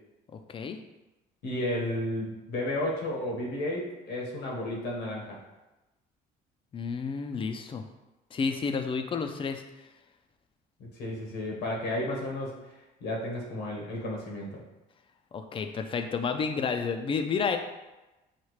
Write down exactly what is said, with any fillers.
Ok. Y el B B ocho o B B ocho es una bolita naranja. Mm, listo. Sí, sí, los ubico los tres. Sí, sí, sí, para que ahí más o menos ya tengas como el, el conocimiento. Ok, perfecto. Más bien, gracias. Mi- Mira,